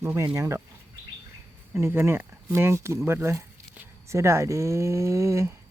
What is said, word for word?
โมเมนต์ยังดอกอันนี้ก็เนี่ยแมงกินเบิดเลยเสียดายดิ